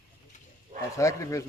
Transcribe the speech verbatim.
A sacrifice